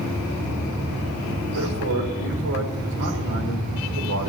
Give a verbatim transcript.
Therefore, the intellect is not kind of the body.